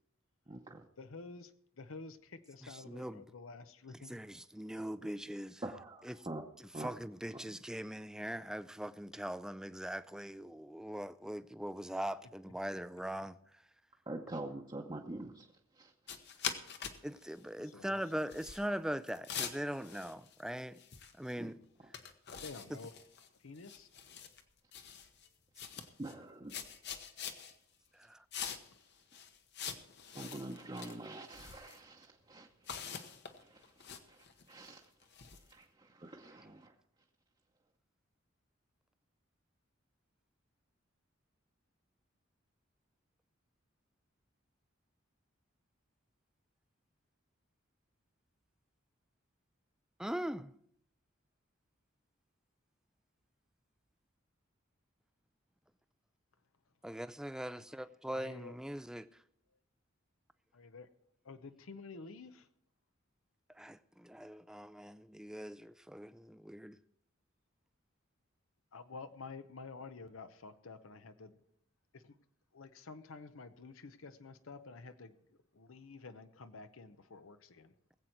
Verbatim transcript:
Okay. The hose, the hose kicked us out of no, the last room. There's no bitches. If the fucking bitches came in here, I'd fucking tell them exactly what what, what was up and why they're wrong. I'd tell them suck my penis. It's it's not about it's not about that because they don't know, right? I mean, they don't know. Penis. I'm gonna drown my mouth. Mm. I guess I gotta start playing music. Are you there? Oh, did T-Money leave? I, I don't know, man. You guys are fucking weird. Uh, well, my, my audio got fucked up, and I had to... If, like, sometimes my Bluetooth gets messed up, and I had to leave and then come back in before it works again.